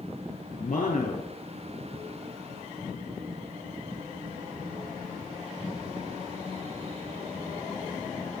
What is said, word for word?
Manu.